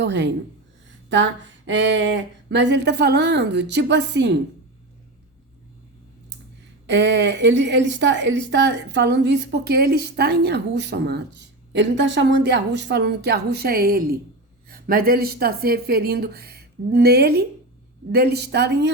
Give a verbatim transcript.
o reino, tá? É, mas ele tá falando, tipo assim, é, ele, ele, está, ele está falando isso porque ele está em Yahushua, amados. Ele não está chamando de Yahushua falando que Yahushua é ele, mas ele está se referindo nele, dele estar em